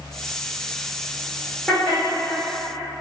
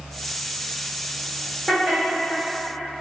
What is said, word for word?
(no speech)